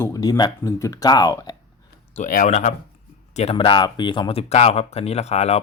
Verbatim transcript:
ดีแม็ก หนึ่งจุดเก้า ตัว L นะครับเกียร์ธรรมดาปีสองพันสิบเก้าครับคันนี้ราคาแล้ว